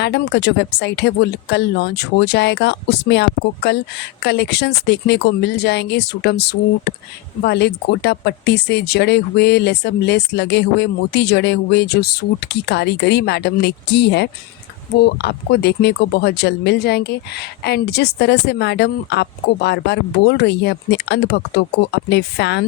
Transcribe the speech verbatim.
Madam का जो website है वो कल लॉन्च हो जाएगा। उसमें आपको कल कलेक्शंस देखने को मिल जाएंगे। सूटम सूट वाले गोटा पट्टी से जड़े हुए, लेसम लेस लगे हुए, मोती जड़े हुए जो सूट की कारीगरी मैडम ने की है वो आपको देखने को बहुत जल्द मिल जाएंगे। एंड जिस तरह से मैडम आपको बार बार बोल रही है अपने अंध भक्तों को, अपने फैन